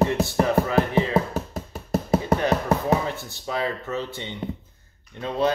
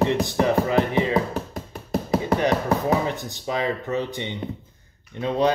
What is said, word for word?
Good stuff right here. Look at that performance-inspired protein. You know what?